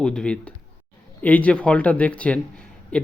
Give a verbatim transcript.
উদ্ভিদ। এই যে ফলটা দেখছেন